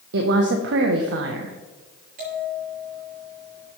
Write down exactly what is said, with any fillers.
It was a prairie fire.